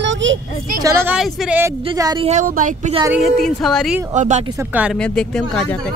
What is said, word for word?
चलो गाइस, फिर एक जो जा रही है वो बाइक पे जा रही है, तीन सवारी, और बाकी सब कार में। अब देखते हैं हम कहाँ जाते हैं।